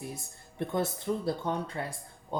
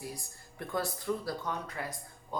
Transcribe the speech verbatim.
this, because through the contrast